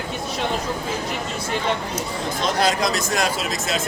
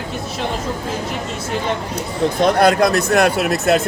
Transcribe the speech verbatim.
Herkes inşallah çok beğenecek. İyi seyirler diliyoruz. Sağ olun. Erkan Bey, size neler söylemek istersiniz?